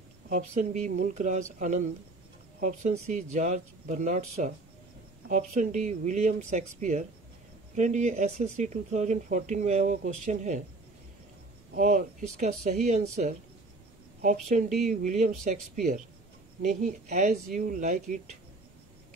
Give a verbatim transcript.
Option B Mulk Raj आनंद, option C George Bernard Shaw, option D William Shakespeare. Friend, ये SSC दो हज़ार चौदह में आया हुआ क्वेश्चन है और इसका सही answer option D William Shakespeare ने ही एज यू लाइक इट